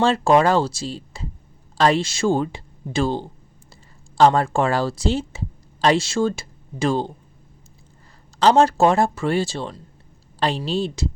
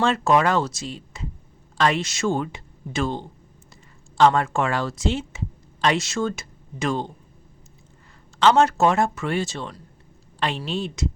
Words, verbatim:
আমার করা উচিত, আই শুড ডু। আমার করা উচিত, আই শুড ডু। আমার করা প্রয়োজন, আই নিড